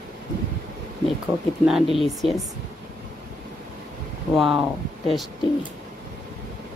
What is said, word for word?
देखो कितना delicious, wow tasty.